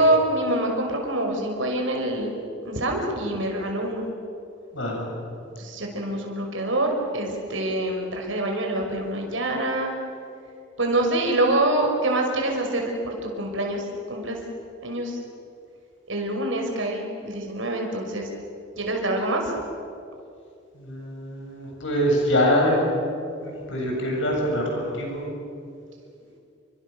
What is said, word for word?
Mi mamá compró como cinco ahí en el en Sam's y me regaló uno. Ajá. Entonces ya tenemos un bloqueador. Este, traje de baño le va a pedir una Yara. Pues no sé, y luego, ¿qué más quieres hacer por tu cumpleaños? Cumples años el lunes, cae el diecinueve, entonces, ¿quieres hacer algo más? Mm, Pues ya, pues yo quiero ir a cenar contigo.